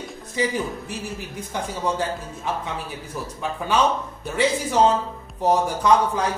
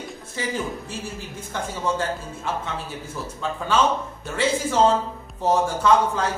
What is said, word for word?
Stay tuned. We will be discussing about that in the upcoming episodes. But for now, the race is on for the cargo flight